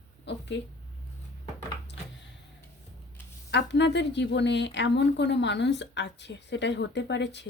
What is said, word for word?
ওকে, আপনাদের জীবনে এমন কোনো মানুষ আছে, সেটাই হতে পারে ছেলে